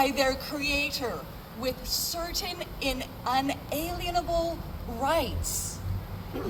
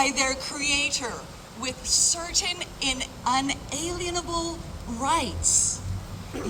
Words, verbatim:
by their Creator with certain inalienable rights.